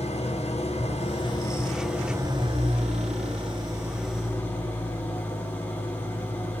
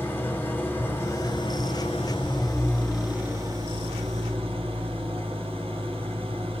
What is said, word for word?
(no speech)